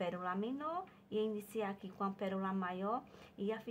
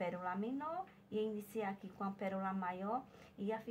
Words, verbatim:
pérola menor, ia iniciar aqui com a pérola maior, ia